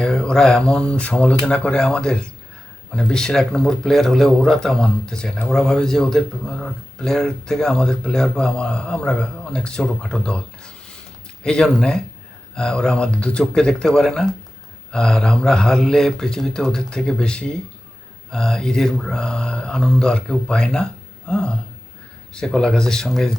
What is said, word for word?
ওরা এমন সমালোচনা করে আমাদের, মানে বিশ্বের এক নম্বর প্লেয়ার হলেও ওরা তা মানতে চায় না। ওরা ভাবে যে ওদের প্লেয়ার থেকে আমাদের প্লেয়ার বা আমরা অনেক ছোটোখাটো দল, এই জন্যে ওরা আমাদের দু চোখকে দেখতে পারে না। আর আমরা হারলে পৃথিবীতে ওদের থেকে বেশি ঈদের আনন্দ আর কেউ পায় না। হ্যাঁ, সে কলা গাছের সঙ্গে